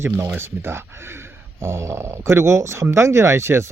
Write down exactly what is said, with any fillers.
집 나와 있습니다. 어, 그리고 삼 단계 아이씨에서